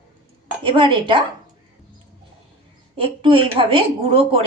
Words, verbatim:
এবার এটা একটু এইভাবে গুঁড়ো করে